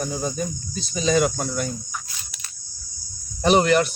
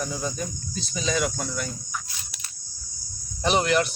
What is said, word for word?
বিসমিল্লাহির রহমানির রহিম। Hello viewers,